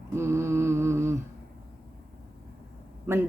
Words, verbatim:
อืมมัน